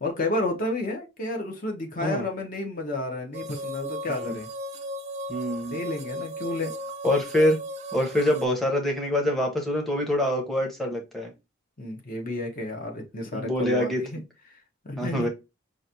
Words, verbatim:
और कई बार होता भी है कि यार उसने दिखाया और हाँ। हमें नहीं मजा आ रहा है, नहीं पसंद आ रहा, तो क्या करें, हम्म नहीं लेंगे ना, क्यों ले। और फिर और फिर जब बहुत सारा देखने के बाद जब वापस होते हैं तो भी थोड़ा awkward सा लगता है। हम्म, ये भी है कि यार इतने सारे क्यों बोलेगा मंगा कि दिए। हाँ, नहीं।